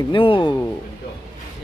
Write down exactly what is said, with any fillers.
ನೀವು